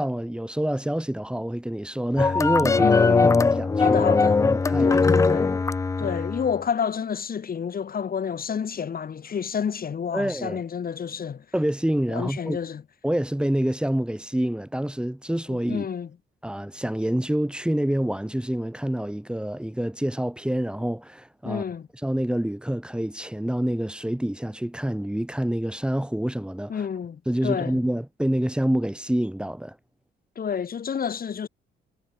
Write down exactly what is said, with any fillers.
我有收到消息的话，我会跟你说的，因为我真的太想去。好的，好的。太对，因为我看到真的视频，就看过那种深潜嘛，你去深潜，哇，下面真的就是特别吸引人，完全就是。我也是被那个项目给吸引了。当时之所以嗯啊、呃、想研究去那边玩，就是因为看到一个一个介绍片，然后啊、呃、嗯介绍那个旅客可以潜到那个水底下去看鱼、看那个珊瑚什么的，嗯，这就是被对那个被那个项目给吸引到的。对，就真的是就